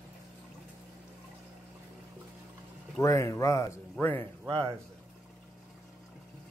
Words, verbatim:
Grand rising, grand rising.